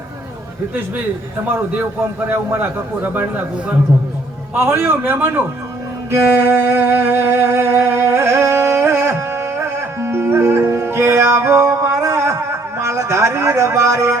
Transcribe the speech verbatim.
હિતેશભાઈ તમારું દેવ કોમ કરે આવું મારા કપૂર રબારીના ગોગન પાહોળીઓ મહેમાનો કે આવો મારા માલધારી રબારી